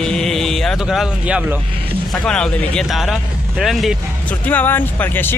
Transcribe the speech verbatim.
I ara tocarà Don Diablo. Està acabant el de Viqueta ara, però hem dit, sortim abans perquè així